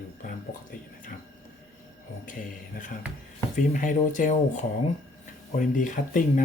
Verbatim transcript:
ตามปกตินะครับโอเคนะครับฟิล์มไฮโดรเจลของ โอ เอ็น ดี Cutting นะ